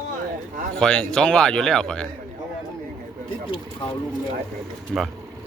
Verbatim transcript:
ข่อยสองว่าอยู่แล้วข่อยบ่